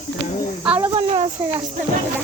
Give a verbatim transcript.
আরো বানানো আছে রাস্তাটা।